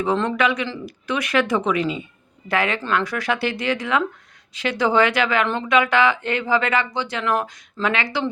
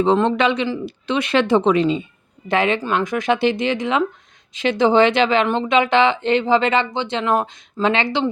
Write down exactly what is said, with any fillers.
মুগ ডাল কিন্তু সেদ্ধ করিনি, ডাইরেক্ট মাংসর সাথেই দিয়ে দিলাম, সেদ্ধ হয়ে যাবে। আর মুগ ডালটা এইভাবে রাখবো যেন মানে একদম